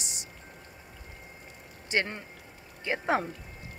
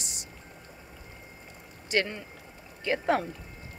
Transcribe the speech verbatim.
didn't get them.